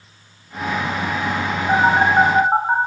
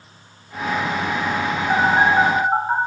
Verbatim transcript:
(no speech)